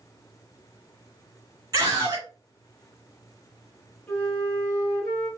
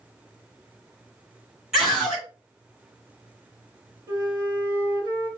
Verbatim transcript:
Oh!